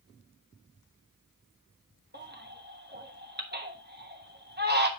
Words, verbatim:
(no speech)